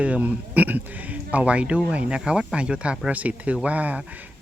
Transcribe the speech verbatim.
เติม เอาไว้ด้วยนะคะวัดป่าโยธาประสิทธิ์ถือว่า